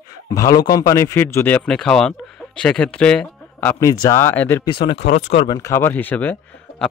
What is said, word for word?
ভালো company feed যদি আপনি খাওয়ান সেক্ষেত্রে আপনি যা এদের পিছনে খরচ করবেন খাবার হিসেবে